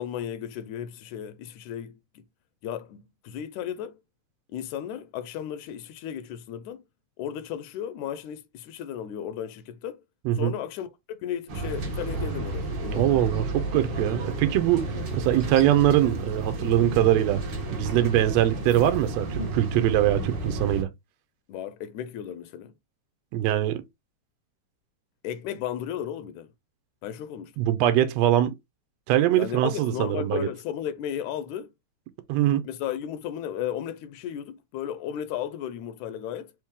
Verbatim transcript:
Almanya'ya göç ediyor. Hepsi şeye, İsviçre'ye. Ya Kuzey İtalya'da insanlar akşamları şey İsviçre'ye geçiyor sınırdan. Orada çalışıyor. Maaşını İs- İsviçre'den alıyor oradan şirketten. Hı hı. Sonra akşam oturup Güney İt- şey, İtalya'ya geri dönüyorlar. Allah Allah, çok garip ya. E Peki bu mesela İtalyanların e, hatırladığın kadarıyla bizde bir benzerlikleri var mı mesela Türk kültürüyle veya Türk insanıyla? Var. Ekmek yiyorlar mesela. Yani Ekmek bandırıyorlar oğlum bir de. Ben şok olmuştum. bu baget falan İtalya mıydı? Yani Fransızdı baget sanırım normal böyle baget. somun ekmeği aldı. Hı hı. Mesela yumurta mı ne, e, omlet gibi bir şey yiyorduk. Böyle omleti aldı böyle yumurtayla gayet.